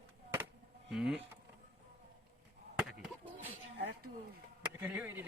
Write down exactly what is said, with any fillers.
হুম একটু